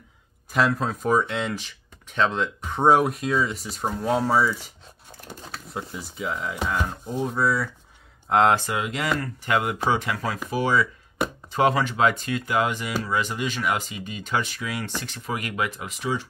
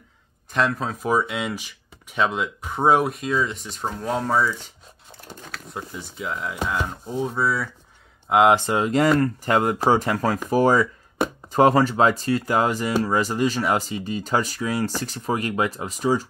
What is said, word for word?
ten point four inch Tablet Pro here. This is from Walmart. Flip this guy on over. Uh, so again, Tablet Pro ten point four, twelve hundred by two thousand resolution L C D touchscreen, sixty-four gigabytes of storage,